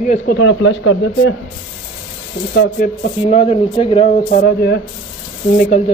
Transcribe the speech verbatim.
इसको थोड़ा फ्लश कर देते हैं ताकि पसीना जो नीचे गिरा है वो सारा जो है निकल जाए।